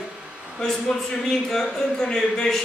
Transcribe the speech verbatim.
Îți mulțumim că încă ne iubești